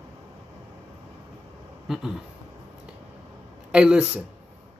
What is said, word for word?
Mm-mm. Hey, listen.